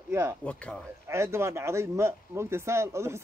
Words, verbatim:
يا وكا عاد ما عضي ما ممكن سال